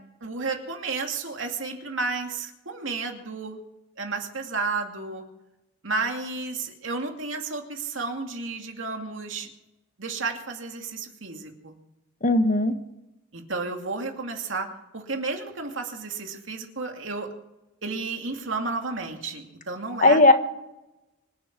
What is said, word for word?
O recomeço é sempre mais com medo, é mais pesado, mas eu não tenho essa opção de, digamos, deixar de fazer exercício físico. Uhum. Então eu vou recomeçar, porque mesmo que eu não faça exercício físico, eu ele inflama novamente, então não é Aí é